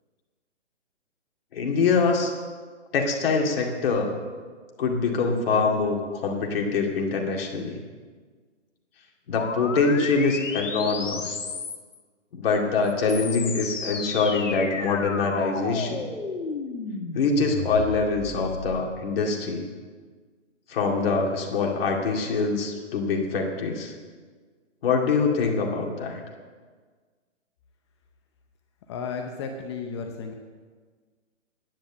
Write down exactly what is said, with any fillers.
India's textile sector could become far more competitive internationally. The potential is enormous, but the challenging is ensuring that modernization reaches all levels of the industry, from the small artisans to big factories. What do you think about that? Uh, exactly, you are saying